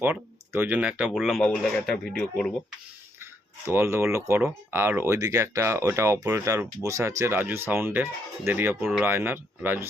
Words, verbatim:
পর, তো ওই জন্য একটা বললাম বাবুলদাকে একটা ভিডিও করব। তো বলতে বললো করো। আর ওইদিকে একটা ওইটা অপারেটর বসে আছে রাজু সাউন্ডের, দেরিয়াপুর রায়নার রাজু